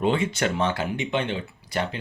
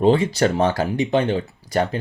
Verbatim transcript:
ரோஹித் சர்மா கண்டிப்பாக இந்த சாம்பியன்